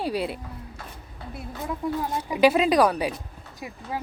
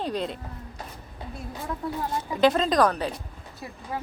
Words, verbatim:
వేరే డిఫరెంట్గా ఉందండి.